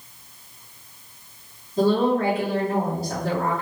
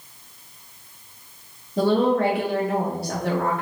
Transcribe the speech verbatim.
The little regular noise of the rock